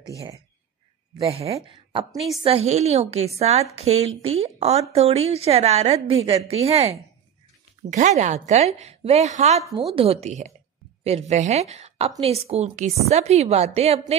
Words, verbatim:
है। वह अपनी सहेलियों के साथ खेलती और थोड़ी शरारत भी करती है। घर आकर वह हाथ मुंह धोती है। फिर वह अपने स्कूल की सभी बातें अपने